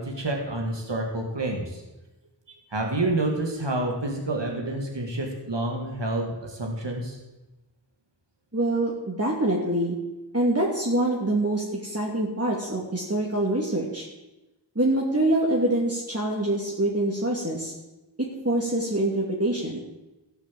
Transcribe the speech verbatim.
To check on historical claims. Have you noticed how physical evidence can shift long held assumptions? Well, definitely. And that's one of the most exciting parts of historical research. When material evidence challenges written sources, it forces reinterpretation.